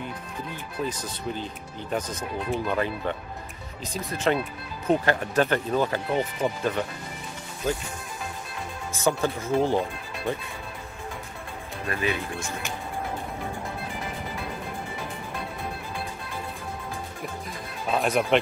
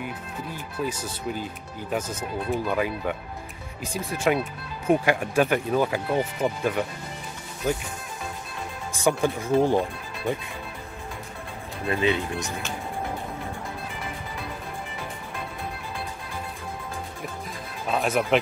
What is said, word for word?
Three places where he, he does this little rolling around bit. He seems to try and poke out a divot, you know, like a golf club divot. Look, something to roll on, look. And then there he goes. That is a big